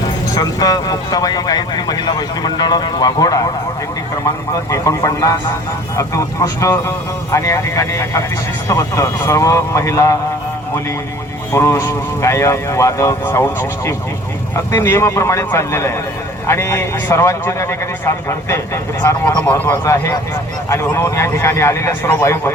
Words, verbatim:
संत मुक्ताबाई गायत्री महिला वैष्णव मंडळ वाघोडा दिंडी क्रमांक एकोणपन्नास अगदी उत्कृष्ट आणि या ठिकाणी अगदी शिस्तबद्ध सर्व महिला मुली पुरुष गायक वादक साऊंड सिस्टीम अगदी नियमाप्रमाणे चाललेलं आहे आणि सर्वांची त्या ठिकाणी साथ घडते हे फार मोठं महत्त्वाचं आहे आणि म्हणून या ठिकाणी आलेल्या सर्व भाई